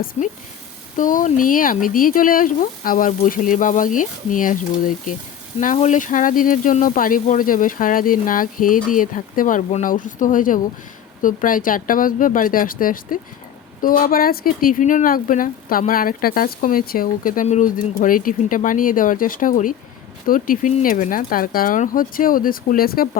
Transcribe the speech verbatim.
পাঁচ মিনিট তো নিয়ে আমি দিয়ে চলে আসব, আবার বৈশালীর বাবা গিয়ে নিয়ে আসবো ওদেরকে। না হলে সারা দিনের জন্য পাড়ি পড়ে যাবে, সারাদিন না খেয়ে দিয়ে থাকতে পারবো না, অসুস্থ হয়ে যাব। তো প্রায় চারটা বাজবে বাড়িতে আসতে আসতে। তো আবার আজকে টিফিনও লাগবে না, তো আমার আরেকটা কাজ কমেছে। ওকে তো আমি রোজ দিন ঘরেই টিফিনটা বানিয়ে দেওয়ার চেষ্টা করি, তো টিফিন নেবে না। তার কারণ হচ্ছে ওদের স্কুলে আজকে